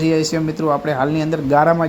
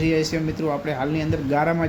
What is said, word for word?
જઈએ છીએ મિત્રો આપણે હાલની અંદર ગારામાં